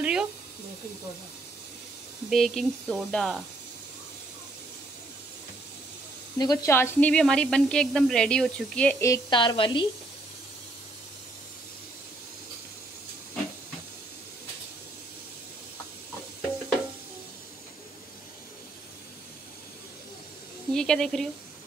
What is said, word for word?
रही हो? Baking soda. Baking soda. देखो चाशनी भी हमारी बनके एकदम रेडी हो चुकी है, एक तार वाली। ये क्या देख रही हो?